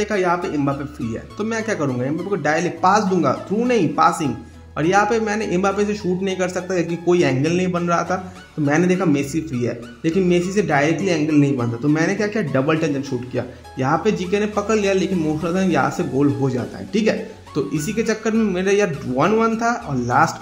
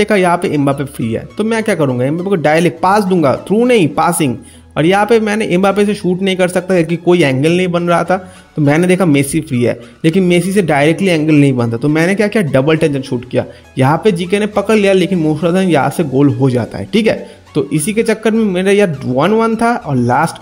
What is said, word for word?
देखा यहाँ पे एम्बापे फ्री है, तो मैं क्या करूंगा, एम्बापे को डायरेक्ट पास दूंगा, थ्रू नहीं पासिंग। और यहाँ पे मैंने एम्बापे से शूट नहीं कर सकता क्योंकि कोई एंगल नहीं बन रहा था, तो मैंने देखा मेसी फ्री है, लेकिन मेसी से डायरेक्टली एंगल नहीं बनता, तो मैंने क्या किया, डबल टेंशन शूट किया। यहाँ पे जीके ने पकड़ लिया, लेकिन मोस्ट ऑफ द टाइम यहाँ से गोल हो जाता है, ठीक है। तो इसी के चक्कर में मेरा यार वन वन था और लास्ट